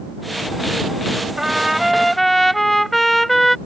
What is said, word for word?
(no speech)